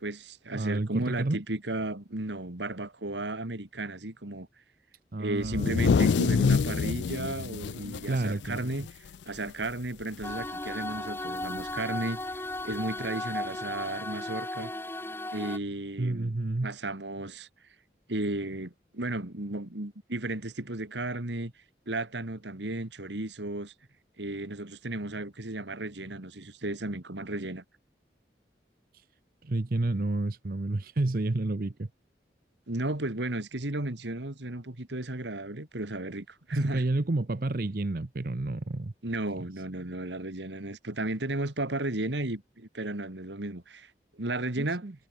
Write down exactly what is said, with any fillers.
pues hacer al como corte de la carne. típica, no, barbacoa americana, así como eh, Ah, simplemente coger una parrilla o- y asar claro, claro. carne, asar carne, pero entonces aquí, ¿qué hacemos nosotros? Asamos carne, es muy tradicional asar mazorca, eh, Ujú. asamos, eh, bueno, mo- diferentes tipos de carne, plátano también, chorizos, eh, nosotros tenemos algo que se llama rellena, no sé si ustedes también coman rellena. Rellena, no, eso no me lo, eso ya no lo ubica. No, pues bueno, es que si lo menciono suena un poquito desagradable, pero sabe rico. Es que hay algo como papa rellena, pero no. ¿Qué No, no, es? no, no, la rellena no es. Pues también tenemos papa rellena y, pero no, no es lo mismo. La ¿Ah, rellena sí?